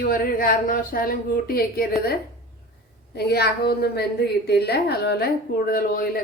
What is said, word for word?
ഒരു കാരണവശാലും കൂട്ടി വയ്ക്കരുത്, എങ്കിൽ അകമൊന്നും വെന്ത് കിട്ടില്ല. അതുപോലെ കൂടുതൽ ഓയിൽ